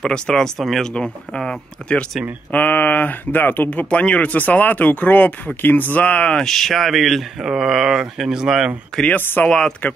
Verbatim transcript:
пространство между э, отверстиями. Э, да, тут планируются салаты, укроп, кинза, щавель, э, я не знаю, крест-салат,